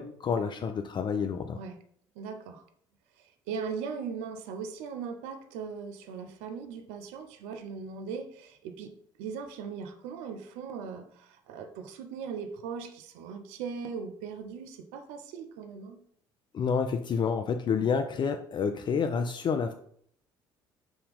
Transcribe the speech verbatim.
quand la charge de travail est lourde. Ouais, d'accord. Et un lien humain, ça a aussi un impact, heu, sur la famille du patient, tu vois? Je me demandais et puis les infirmières, comment elles font, heu heu, pour soutenir les proches qui sont inquiets ou perdus? C'est pas facile quand même, hein? Non, effectivement, en fait, le lien créé heu, créé rassure la